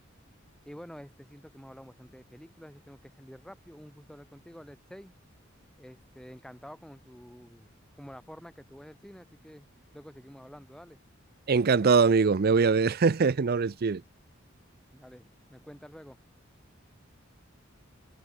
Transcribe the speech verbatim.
Y bueno, este, siento que hemos hablado bastante de películas, yo tengo que salir rápido. Un gusto hablar contigo, Alexei. Este, encantado con tu, como la forma en que tú ves el cine, así que luego seguimos hablando, dale, Encantado, amigo. Me voy a ver. No respires. dale, me cuentas luego.